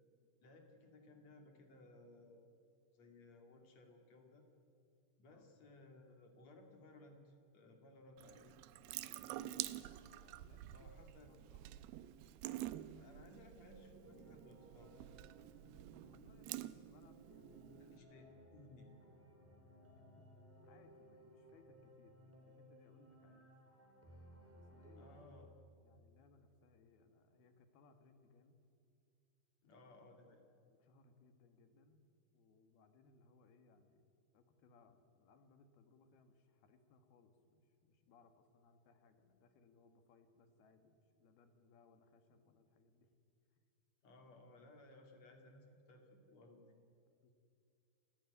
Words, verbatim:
لعبت كده كام لعبة كده زي ووتشر والجو ده. بس آه، وجربت فالورانت. فالورانت عجبتني. اه حتى انا عايز اقول لك ما لعبتش فالورانت لحد دلوقتي خالص. ليه؟ عادي يعني مش فايتك كتير في الحتة دي، اقول لك عادي. اصل ايه اللعبة؟ اه يعني اللعبة نفسها ايه، انا هي كانت طالعة ترند جامد، اه اه دي حقيقة. واتشهرت جدا جدا. وبعدين اللي هو ايه يعني، انا كنت بقى بلعبها من باب التجربة كده، مش حريف فيها خالص، مش مش بعرف اصلا اعمل فيها حاجة. انا داخل اللي هو بفايت بس عادي، مش لا برمي بقى ولا خشب ولا الحاجات دي. اه اه لا لا يا باشا، دي عايزة ناس محترفة في الحوارات دي. بالظبط.